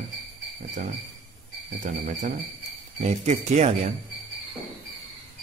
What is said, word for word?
맞잖아. 맞잖아. 맞잖아. 몇 개, 개야, 그냥.